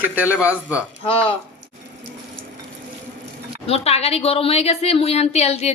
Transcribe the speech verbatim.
কে তেলে ভাজবা? হ্যাঁ, মোর তাগারি গরম হয়ে গেছে, মুই হান তেল দিয়ে